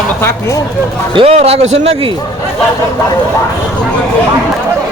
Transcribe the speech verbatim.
থাকবো রাগ হয়েছেন নাকি?